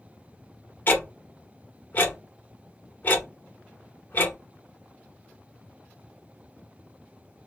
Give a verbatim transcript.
(no speech)